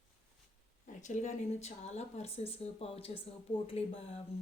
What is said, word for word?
యాక్చువల్గా నేను చాలా పర్సెస్, పౌచెస్, పోట్లీ బా